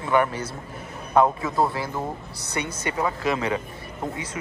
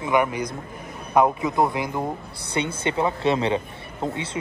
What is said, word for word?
similar mesmo ao que eu tô vendo sem ser pela câmera. Então isso